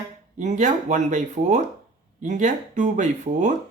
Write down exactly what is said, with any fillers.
இங்கே one by four, இங்கே two by four,